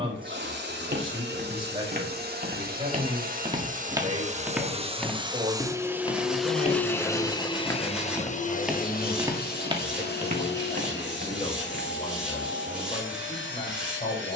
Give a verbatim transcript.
Sleep is better. The Japanese say that the strong sword strongly together against a fighting mood. Check the word below if you want to learn. And I'm going to teach Max salt water.